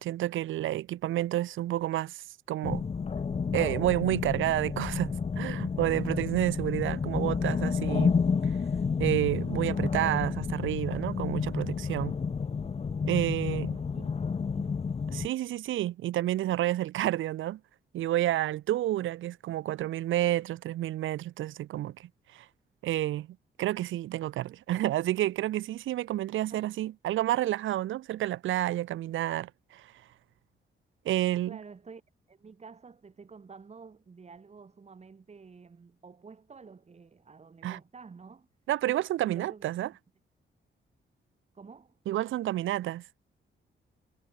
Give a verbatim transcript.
Siento que el equipamiento es un poco más como eh, muy, muy cargada de cosas o de protección de seguridad, como botas así eh, muy apretadas hasta arriba, ¿no? Con mucha protección. Eh, sí, sí, sí, sí. Y también desarrollas el cardio, ¿no? Y voy a altura, que es como cuatro mil metros, tres mil metros, entonces estoy como que eh, creo que sí, tengo cardio. Así que creo que sí, sí, me convendría hacer así, algo más relajado, ¿no? Cerca de la playa, caminar. El... Claro, estoy, en mi caso te estoy contando de algo sumamente mm, opuesto a lo que, a donde vos estás, ¿no? No, pero igual son Yo, caminatas, ¿ah? ¿cómo? Igual son caminatas.